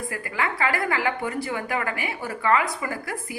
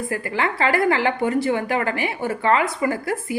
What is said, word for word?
சேர்த்துக்கலாம். கடுகு நல்லா பொரிஞ்சு வந்த உடனே ஒரு கால் ஸ்பூனுக்கு சீ